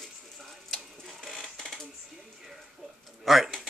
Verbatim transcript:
All right.